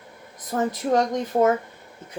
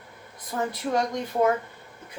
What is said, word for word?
So I'm too ugly for